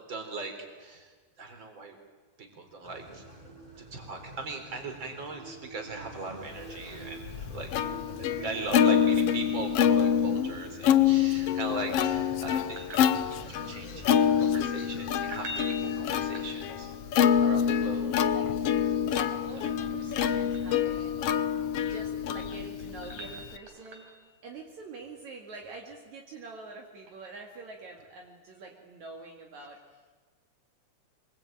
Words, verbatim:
don't like. I don't know why people don't like to talk. I mean, I don't, I know it's because I have a lot of energy and like I love like meeting people from like cultures and kind of like uh, interchanging conversations and have meaningful conversations around the globe. Just like getting to know the other person, and it's amazing. Like I just get to know a lot of people, and I feel like I'm I'm just like knowing about